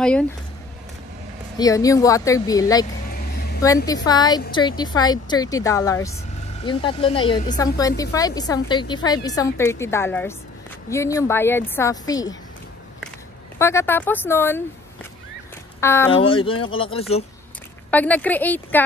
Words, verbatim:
Ngayon, yun, yung water bill. Like, twenty-five, thirty-five, thirty dollars. Yung tatlo na yun, isang twenty-five, isang thirty-five, isang thirty dollars. Yun yung bayad sa fee. Pagkatapos nun, um, ito yung kalakris, oh. Pag nag-create ka,